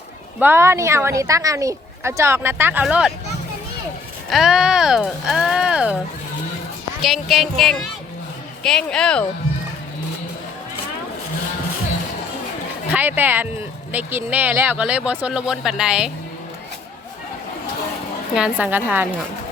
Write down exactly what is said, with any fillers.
บ่นี่เอาอันนี้ตักเอานี่เอาจอกนะตักเอาโลดเออเออเก่งเก่งเก่งเก่งเออใครแต่ได้กินแน่แล้วก็เลยบ่สนละวนปานใดงานสังฆทานเหรอ